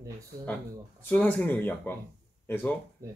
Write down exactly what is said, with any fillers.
네, 수산생명학과. 아, 수산생명의학과에서 네.